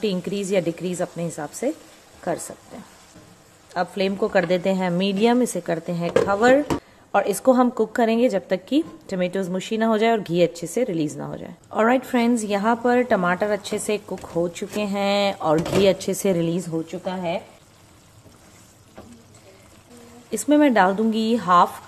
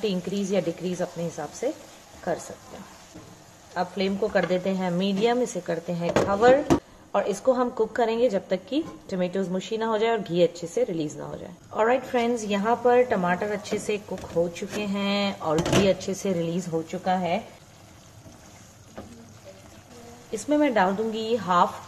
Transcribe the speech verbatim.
Increase या decrease अपने हिसाब से कर सकते हैं। अब फ्लेम को कर देते हैं मीडियम, इसे करते हैं कवर और इसको हम कुक करेंगे जब तक कि टमेटोज मुशी ना हो जाए और घी अच्छे से रिलीज ना हो जाए। ऑलराइट फ्रेंड्स, यहाँ पर टमाटर अच्छे से कुक हो चुके हैं और घी अच्छे से रिलीज हो चुका है। इसमें मैं डाल दूंगी हाफ